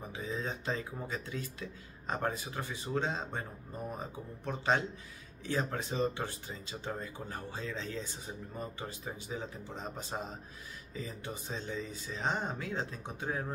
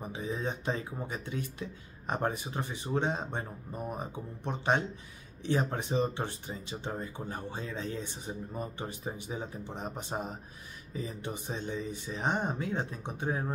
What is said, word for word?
cuando ella ya está ahí como que triste, aparece otra fisura, bueno, no, como un portal, y aparece Doctor Strange otra vez con las ojeras y eso, es el mismo Doctor Strange de la temporada pasada. Y entonces le dice, ah, mira, te encontré de nuevo.